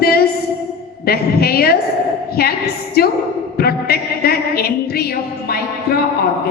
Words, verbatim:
Thus, the hairs helps to protect the entry of microorganisms.